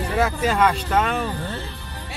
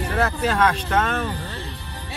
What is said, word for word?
Será que tem arrastão?